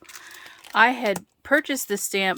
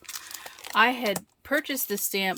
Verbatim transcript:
I had purchased the stamp